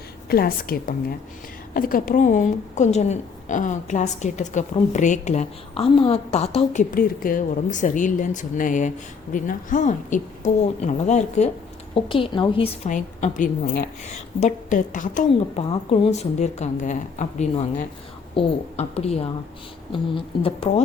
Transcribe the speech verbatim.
Class கேட்பாங்க. அதுக்கப்புறம் கொஞ்சம் கிளாஸ் கேட்டதுக்கப்புறம் பிரேக்கில், ஆமாம் தாத்தாவுக்கு எப்படி இருக்குது, உடம்பு சரியில்லைன்னு சொன்னேன் அப்படின்னா, ஆ இப்போது நல்லா தான் இருக்குது, ஓகே நவ் ஹீஸ் ஃபைன் அப்படின்வாங்க. பட் தாத்தா அவங்க பார்க்கணும்னு சொல்லியிருக்காங்க அப்படின்வாங்க. ஓ அப்படியா, இந்த ப்ரா